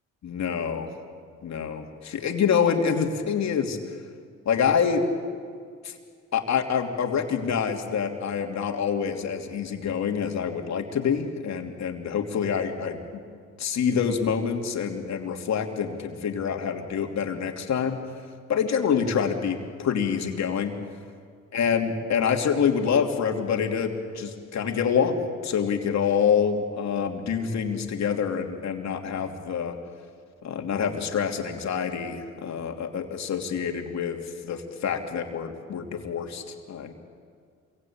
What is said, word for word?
No, no. She you know, and and the thing is, like, I I I I recognize that I am not always as easygoing as I would like to be, and and hopefully I I see those moments and and reflect and can figure out how to do it better next time, but I generally try to be pretty easygoing, and and I certainly would love for everybody to just kinda get along so we could all, um, do things together and and not have the uh, not have the stress and anxiety uh, associated with the fact that we're we're divorced. I